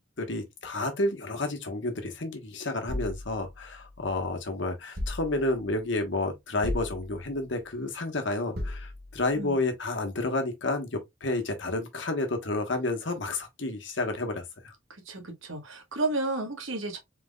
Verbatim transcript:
들이 다들 여러 가지 종류들이 생기기 시작을 하면서 어 정말 처음에는 뭐 여기에 뭐 드라이버 종류 했는데 그 상자가요. 음. 드라이버에 다 안 들어가니까 옆에 이제 다른 칸에도 들어가면서 막 섞이기 시작을 해 버렸어요. 그쵸, 그쵸. 그러면 혹시 이제